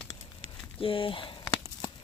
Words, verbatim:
이제